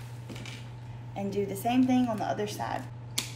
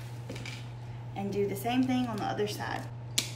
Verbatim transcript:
And do the same thing on the other side.